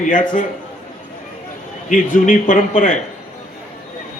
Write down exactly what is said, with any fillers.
याच ही जुनी परंपरा आहे